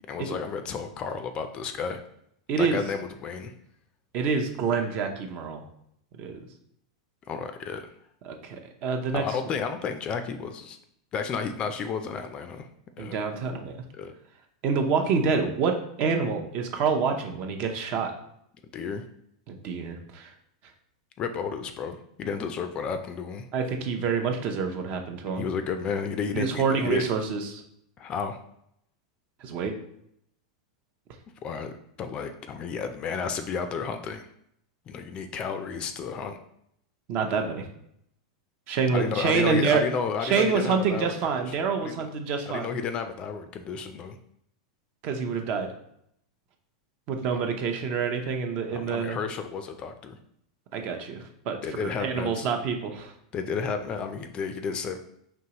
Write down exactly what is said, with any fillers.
and was it, like, I'm gonna tell Carl about this guy. It that is, guy's name was Wayne. It is Glenn Jackie Merle. It is. All right, yeah. Okay. Uh, the next. I don't think I don't think Jackie was. Actually, no, he, no she was in Atlanta. Yeah. Downtown, yeah. yeah. In The Walking Dead, what animal is Carl watching when he gets shot? A deer. A deer. Rip Otis, bro. He didn't deserve what happened to him. I think he very much deserves what happened to him. He was a good man. He, he He's hoarding resources. How? His weight. Why? But like, I mean, yeah, the man has to be out there hunting. You know, you need calories to hunt. Not that many. Shane, was, know, Shane, and know, Dar- know, Shane was hunting just fine. Daryl was hunting just fine. I know he didn't have a thyroid condition though. Because he would have died. With no medication or anything in the in I mean, the. Herschel was a doctor. I got you, but they for animals, not people. They did have. I mean, he did. He did say